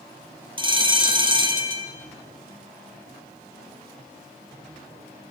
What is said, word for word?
(no speech)